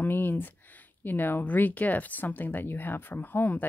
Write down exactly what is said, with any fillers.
means, you know, re-gift something that you have from home that